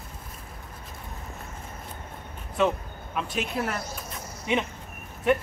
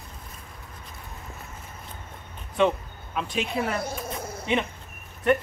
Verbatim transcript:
So I'm taking her, you know,